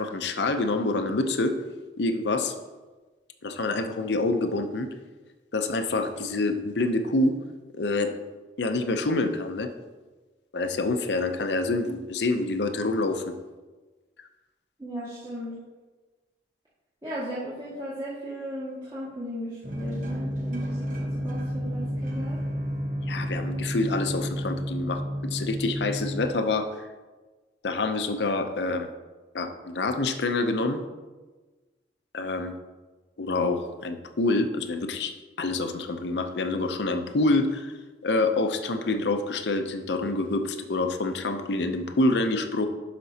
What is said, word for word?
noch einen Schal genommen oder eine Mütze, irgendwas. Das haben wir einfach um die Augen gebunden, dass einfach diese blinde Kuh äh, ja nicht mehr schummeln kann, ne? Weil das ist ja unfair, dann kann er ja sehen, wie die Leute rumlaufen. Ja, stimmt. Ja, sie hat auf jeden Fall sehr viel Trampolin gespielt. Ja, wir haben gefühlt alles auf dem Trampolin gemacht. Wenn es richtig heißes Wetter war, da haben wir sogar äh, ja, einen Rasensprenger genommen. Ähm, oder auch einen Pool. Also wir haben wirklich alles auf dem Trampolin gemacht. Wir haben sogar schon einen Pool äh, aufs Trampolin draufgestellt, sind da rumgehüpft oder vom Trampolin in den Pool reingesprungen.